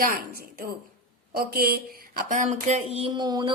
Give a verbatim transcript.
ആണ് ചെയ്തു. ഓക്കെ, അപ്പൊ നമുക്ക് ഈ മൂന്ന്